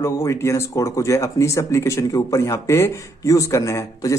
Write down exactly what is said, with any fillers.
लोगों को we T N S code को जो है अपनी इस एप्लीकेशन के ऊपर यहाँ पे यूज करना है। तो